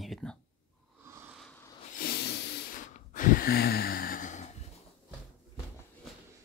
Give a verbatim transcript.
не видно.